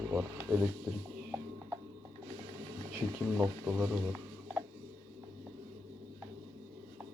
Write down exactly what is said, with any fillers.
var. Elektrik çekim noktaları var.